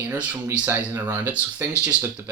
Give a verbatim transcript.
from resizing around it, so things just looked a bit